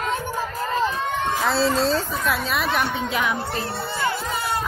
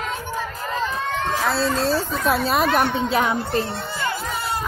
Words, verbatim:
Nah, ini sukanya jumping-jumping.